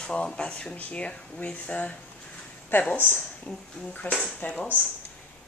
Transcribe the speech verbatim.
For bathroom here with uh, pebbles, encrusted pebbles,